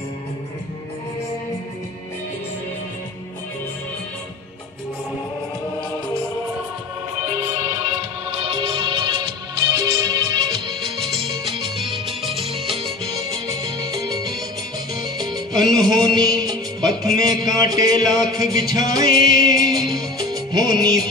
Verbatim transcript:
अनहोनी पथ में कांटे लाख बिछाए, होनी